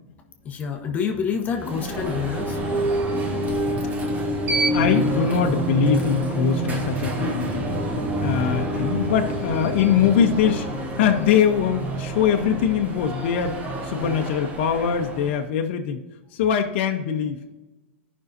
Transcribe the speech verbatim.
Yeah. Do you believe that ghost can hear us? I do not believe in ghosts or such a uh, thing. But uh, in movies, they sh- they uh, show everything in ghosts. They have supernatural powers. They have everything. So I can believe.